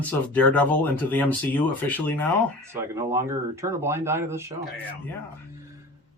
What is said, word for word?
of Daredevil into the M C U officially now. So I can no longer turn a blind eye to this show. I am. Yeah.